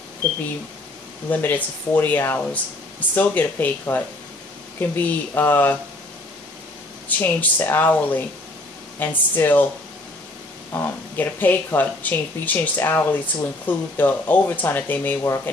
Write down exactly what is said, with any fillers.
could be limited to forty hours, still get a pay cut, can be uh, changed to hourly and still um, get a pay cut, change, be changed to hourly to include the overtime that they may work.